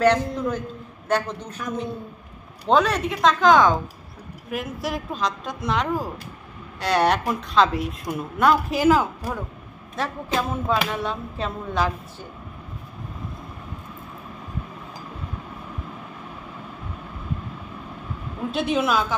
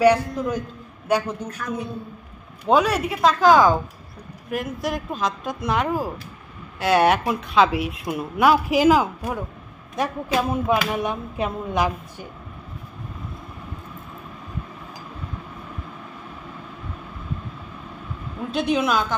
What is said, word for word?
ব্যস্ত রয়েছে। দেখো দুষ্টুমি বলো, এদিকে তাকাও, ফ্রেন্ডসদের একটু হাত টাত নাড়ো। হ্যাঁ এখন খাবে, শোনো, নাও খেয়ে নাও, ধরো। দেখো কেমন বানালাম, কেমন লাগছে। উল্টে দিও না।